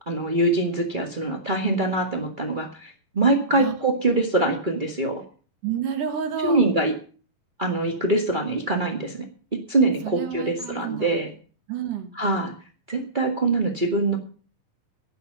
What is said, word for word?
あの、友人付き合いするのは大変だなって思ったのが、毎回あ。高級レストラン行くんですよ。なるほど。趣味がいあの、行くレストランには行かないんですね。い常に高それは級レストラ大変だ。ンでうん。はい。絶対こんなの自分の